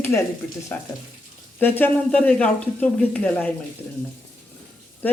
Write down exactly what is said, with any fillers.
घेतलेली पिठी साखर. त्याच्यानंतर हे गावठी तूप घेतलेलं आहे मैत्रिणीनं.